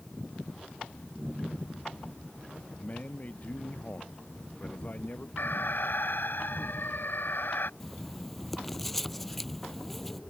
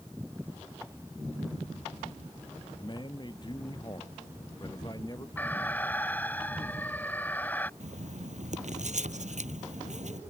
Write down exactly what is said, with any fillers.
Man may do me harm, but as I never...